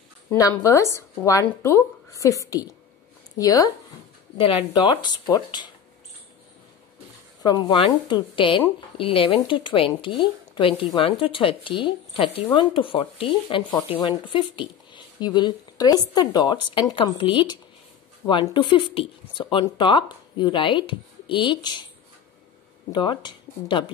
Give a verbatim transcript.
numbers one to fifty. Here there are dots put from one to ten, eleven to twenty, twenty-one to thirty, thirty-one to forty and forty-one to fifty. You will trace the dots and complete one to fifty. So on top you write H dot W.